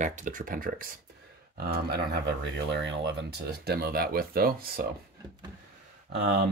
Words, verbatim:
back to the Tripentrix. Um, I don't have a Radiolarian eleven to demo that with though, so... Um,